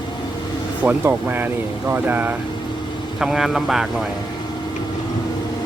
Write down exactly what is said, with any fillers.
ฝนตกมานี่ก็จะทำงานลำบากหน่อย